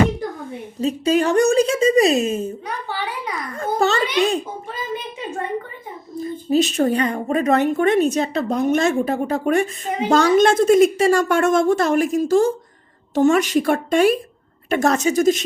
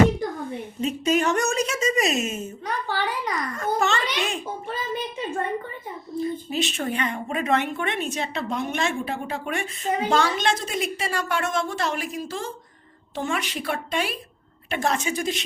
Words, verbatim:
লিখতে হবে লিখতেই হবে ও লিখে দেবে না পারে না পারবে উপরে আমি একটা ড্রয়িং করে তারপর নিশ্চয়ই হ্যাঁ উপরে ড্রয়িং করে নিচে একটা বাংলায় গোটা গোটা করে বাংলা যদি লিখতে না পারো বাবু তাহলে কিন্তু তোমার শিকড়টাই একটা গাছের যদি